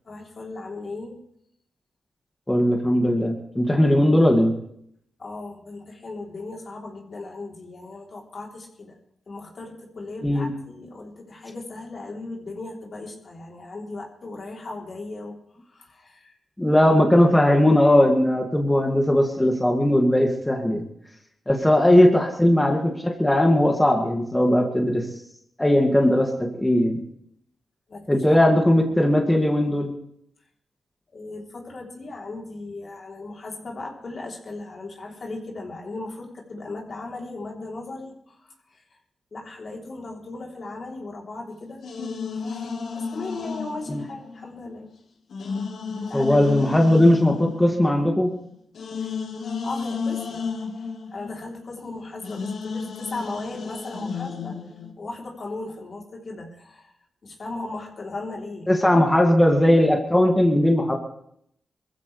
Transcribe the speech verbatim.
صباح الفل، عامل ايه؟ بقول الحمد لله. تمتحن اليومين دول ولا ايه؟ اه، بمتحن والدنيا صعبة جدا عندي، يعني انا متوقعتش كده. لما اخترت الكلية امم بتاعتي قلت دي حاجة سهلة قوي والدنيا هتبقى قشطة، يعني عندي وقت ورايحة وجاية و... لا، هما كانوا فهمونا اه ان طب وهندسه بس اللي صعبين والباقي سهل يعني. بس هو اي تحصيل معرفي بشكل عام هو صعب يعني، سواء بقى بتدرس ايا كان دراستك ايه يعني. انا انتوا اكتشفت ايه عندكم ميد ترمات ايه اليومين دول؟ الفترة دي عندي عن المحاسبة بقى بكل أشكالها. أنا مش عارفة ليه كده، مع إن المفروض كانت تبقى مادة عملي ومادة نظري. لا، لقيتهم ضغطونا في العملي ورا بعض كده. بس تمام يعني، هو ماشي الحال الحمد لله. انت هو عندك ايه؟ المحاسبه دي مش المفروض قسم عندكم؟ اه، هي قسم. انا دخلت قسم محاسبه، بس بتدرس تسع مواد مثلا محاسبه وواحده قانون في النص كده. مش فاهمه هم حاطينها لنا ليه يعني. تسعة محاسبه زي الاكونتنج دي المحاسبه؟